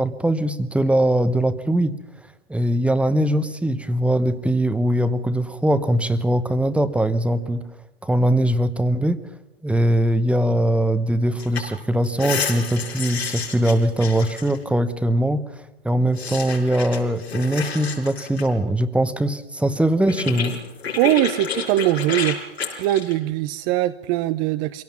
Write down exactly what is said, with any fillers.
parle pas juste de la, de la pluie. Et il y a la neige aussi. Tu vois, les pays où il y a beaucoup de froid, comme chez toi au Canada, par exemple, quand la neige va tomber, et il y a des défauts de circulation. Tu ne peux plus circuler avec ta voiture correctement. Et en même temps, il y a une infinité d'accidents. Je pense que ça, c'est vrai chez vous. Oh, oui, c'est totalement vrai. Il y a plein de glissades, plein de d'accidents.